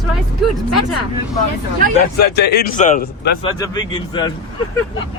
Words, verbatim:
So it's good, better. Yes. That's such an insult. That's such a big insult.